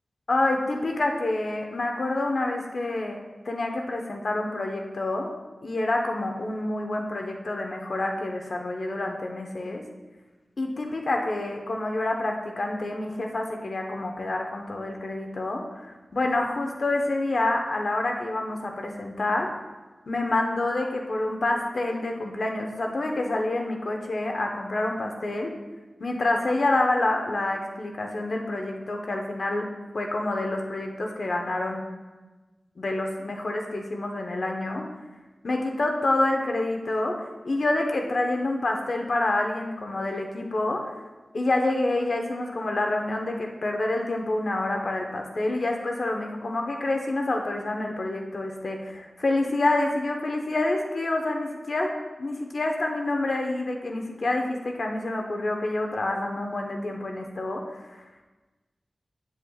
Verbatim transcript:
Ay, típica que me acuerdo una vez que tenía que presentar un proyecto y era como un muy buen proyecto de mejora que desarrollé durante meses. Y típica que como yo era practicante, mi jefa se quería como quedar con todo el crédito. Bueno, justo ese día, a la hora que íbamos a presentar, me mandó de que por un pastel de cumpleaños, o sea, tuve que salir en mi coche a comprar un pastel, mientras ella daba la, la explicación del proyecto, que al final fue como de los proyectos que ganaron, de los mejores que hicimos en el año. Me quitó todo el crédito y yo de que trayendo un pastel para alguien como del equipo y ya llegué y ya hicimos como la reunión de que perder el tiempo una hora para el pastel y ya después solo me dijo como, ¿qué crees? Si nos autorizaron el proyecto, este, felicidades. Y yo, felicidades, ¿qué? O sea, ni siquiera, ni siquiera está mi nombre ahí, de que ni siquiera dijiste que a mí se me ocurrió que llevo trabajando un buen de tiempo en esto.